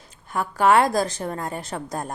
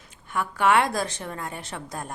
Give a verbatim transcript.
हा काळ दर्शवणाऱ्या शब्दाला